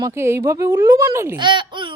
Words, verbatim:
আমাকে এইভাবে উল্লু বানালি?